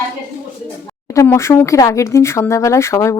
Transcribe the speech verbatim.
এটা মৎস্যমুখীর আগের দিন সন্ধ্যাবেলায় সবাই